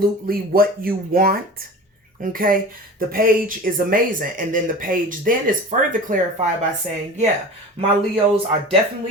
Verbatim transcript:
absolutely what you want. Okay, the page is amazing. And then the page then is further clarified by saying, yeah, my Leos are definitely